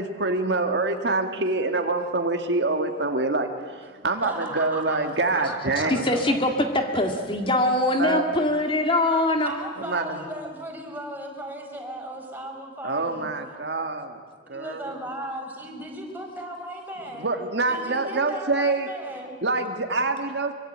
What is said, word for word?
It's pretty much every time kid in a room somewhere, she always somewhere. Like, I'm about to go like, God damn. She said she gon' put that pussy on her, put it on her. I'm about to pretty well in person at Osama Park. Oh my God, girl. It was a vibe. She, did you book that white man? But not, no, no shade. Like, I be no.